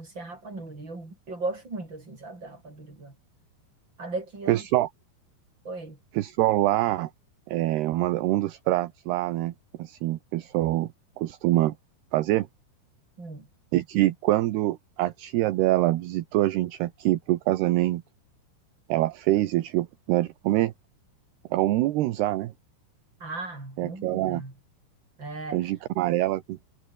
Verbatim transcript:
sem a rapadura. E eu, eu gosto muito, assim, sabe, da rapadura de lá. A daqui eu. Pessoal, Oi. pessoal lá, é, uma, um dos pratos lá, né, assim, o pessoal costuma fazer, Hum. e que quando a tia dela visitou a gente aqui pro casamento, ela fez e eu tive a oportunidade de comer, é o mugunzá, né? Ah, É aquela mugunzá. É. canjica amarela com